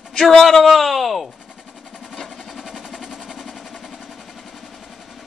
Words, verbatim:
Geronimo!